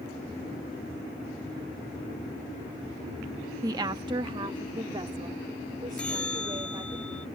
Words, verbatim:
The after half of the vessel was swept away by the wind.